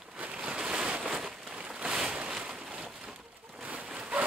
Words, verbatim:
(no speech)